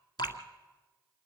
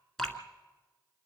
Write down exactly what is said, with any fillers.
(no speech)